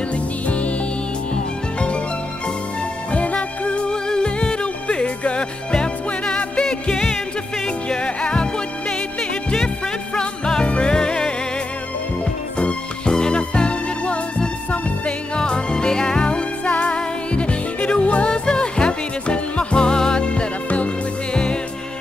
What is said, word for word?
When I grew a little bigger, that's when I began to figure out what made me different from my friends. And I found it wasn't something on the outside, it was the happiness in my heart that I felt within.